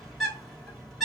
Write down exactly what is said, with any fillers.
(no speech)